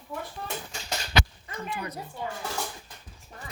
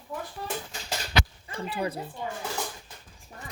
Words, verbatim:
Come towards me.